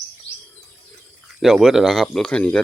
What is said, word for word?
เดี๋ยวเบิดแล้วครับรถคันนี้ก็